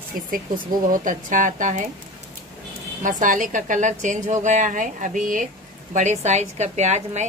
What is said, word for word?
इससे खुशबू बहुत अच्छा आता है। मसाले का कलर चेंज हो गया है। अभी एक बड़े साइज का प्याज मैं